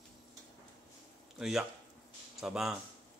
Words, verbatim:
哎呀，咋办？